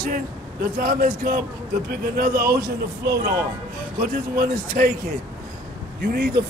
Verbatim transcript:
The time has come to pick another ocean to float on, because this one is taken. You need to